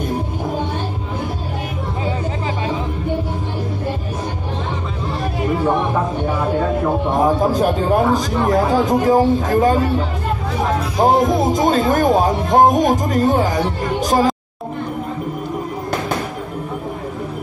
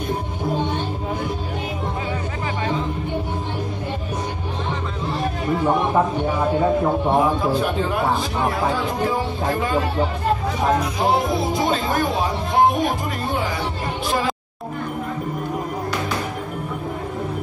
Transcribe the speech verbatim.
感谢大家相助，感谢着咱新营蔡处长，就咱河府主任委员、河府主任委员。